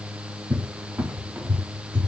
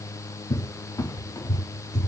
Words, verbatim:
(no speech)